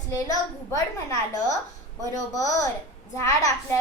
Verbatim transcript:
असलेलं घुबड म्हणालं, बरोबर, झाड आपल्या